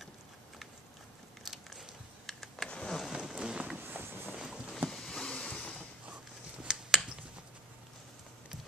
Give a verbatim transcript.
(no speech)